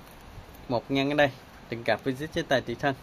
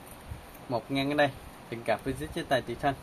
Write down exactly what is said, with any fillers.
một nhân ở đây đừng gặp với giết chết tài tỷ thân.